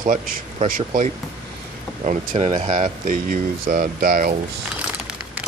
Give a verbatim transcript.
clutch pressure plate. On the ten and a half, they use uh, dials